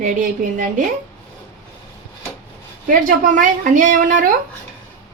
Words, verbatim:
Ready అయిపోయిందండి. పేరు చెప్పమ్మాయి. అన్నయ్య ఏమన్నారు?